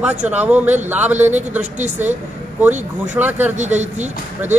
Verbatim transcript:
चुनावों में लाभ लेने की दृष्टि से कोरी घोषणा कर दी गई थी। प्रदेश